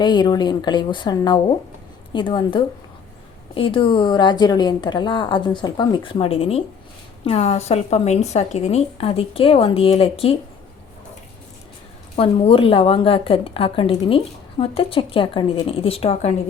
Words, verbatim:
ಈರುಳ್ಳಿ ಎಣ್ಕಳಿ ಸಣ್ಣವು. ಇದು ಒಂದು ಇದು ರಾಜಿರುಳ್ಳಿ ಅಂತಾರಲ್ಲ ಅದನ್ನು ಸ್ವಲ್ಪ ಮಿಕ್ಸ್ ಮಾಡಿದ್ದೀನಿ. ಸ್ವಲ್ಪ ಮೆಣಸು ಹಾಕಿದ್ದೀನಿ. ಅದಕ್ಕೆ ಒಂದು ಏಲಕ್ಕಿ, ಒಂದು ಮೂರು ಲವಂಗ ಹಾಕ ಹಾಕೊಂಡಿದ್ದೀನಿ ಮತ್ತು ಚಕ್ಕೆ ಹಾಕೊಂಡಿದ್ದೀನಿ. ಇದಿಷ್ಟು ಹಾಕೊಂಡಿದ್ದೀನಿ.